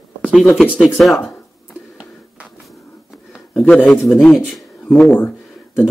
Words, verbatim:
See, look, it sticks out a good eighth of an inch more